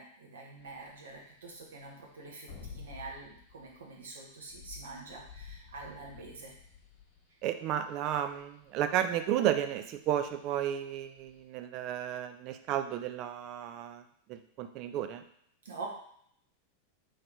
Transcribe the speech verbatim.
da immergere, piuttosto che non proprio le fettine al, come, come di solito si, si mangia all'albese. E ma la mhmm, la carne cruda viene si cuoce poi nel nel caldo della del contenitore? No,